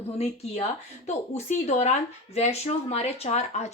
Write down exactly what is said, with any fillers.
उन्होंने किया, तो उसी दौरान वैष्णव हमारे चार